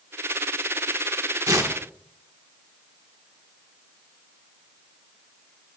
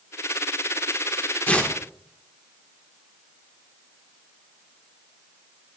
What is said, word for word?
(no speech)